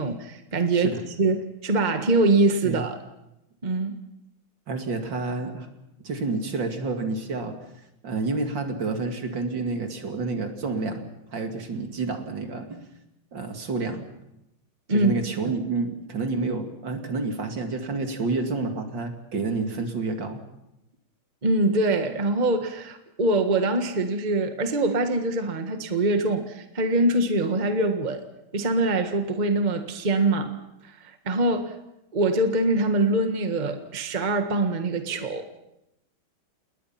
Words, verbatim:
感觉其是的，实是吧，挺有意思对，的。嗯而且它就是你去了之后，你需要，呃，因为它的得分是根据那个球的那个重量，还有就是你击倒的那个呃数量，就是那个嗯，球你你可能你没有，呃，可能你发现，就它那个球越重的话，它给的你分数越高。嗯，对。然后我我当时就是，而且我发现就是好像它球越重，它扔出去以后它越稳，就相对来说不会那么偏嘛。然后我就跟着他们抡那个十二磅的那个球，